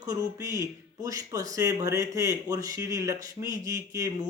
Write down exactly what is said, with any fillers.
रूपी पुष्प से भरे थे और श्री लक्ष्मी जी के मुंह